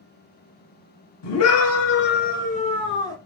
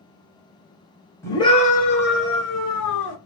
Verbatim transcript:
No!